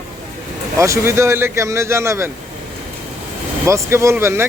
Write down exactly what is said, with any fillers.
অসুবিধা হইলে কেমনে জানাবেন? বসকে বলবেন না?